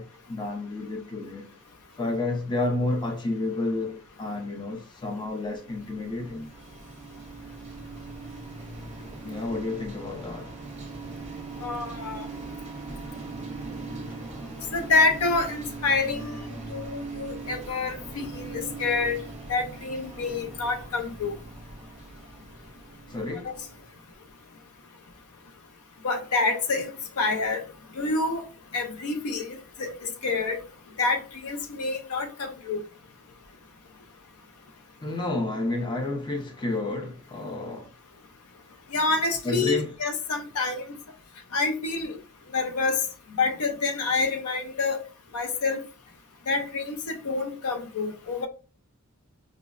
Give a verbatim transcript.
than we live today. So I guess they are more achievable and you know somehow less intimidating. Yeah, what do you think about that? Uh, so that uh, inspiring to you ever feel scared that dream may not come true. Sorry. Yes. But that's inspire. Do you ever feel scared that dreams may not come true? No, I mean I don't feel scared. Uh, Yeah, a honestly, dream. yes, sometimes I feel nervous, but then I remind uh, myself that dreams don't come true. Over